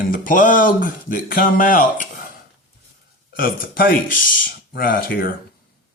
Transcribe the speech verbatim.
And the plug that come out of the pace right here